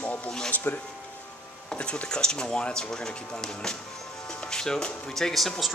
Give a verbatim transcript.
wobble nose, but it, it's what the customer wanted, so we're going to keep on doing it. So we take a simple